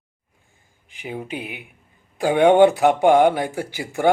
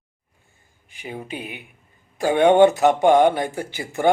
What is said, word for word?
शेवटी तव्यावर थापा नाही तर चित्रा